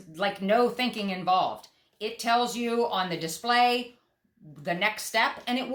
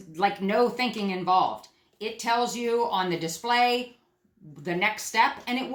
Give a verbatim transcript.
like no thinking involved. It tells you on the display the next step, and it